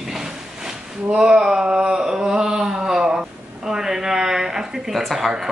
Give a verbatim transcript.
Whoa. Oh, I don't know. I have to think. That's a hardcore.